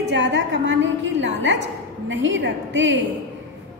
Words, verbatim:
ज़्यादा कमाने की लालच नहीं रखते।